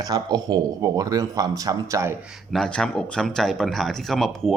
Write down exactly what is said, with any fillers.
นะครับโอ้โหบอกว่าเรื่องความช้ำใจนะช้ำอกช้ำใจปัญหาที่เข้ามาพัว